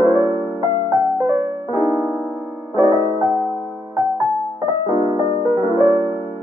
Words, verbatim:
(no speech)